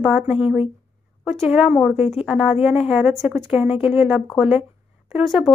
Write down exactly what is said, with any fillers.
बात नहीं हुई। वो चेहरा मोड़ गई थी। अनादिया ने हैरत से कुछ कहने के लिए लब खोले, फिर उसे